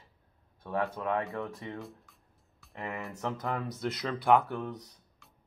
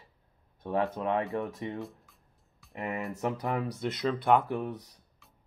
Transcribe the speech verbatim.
So that's what I go to. And sometimes the shrimp tacos